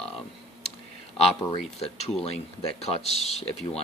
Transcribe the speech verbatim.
um, operate the tooling that cuts if you want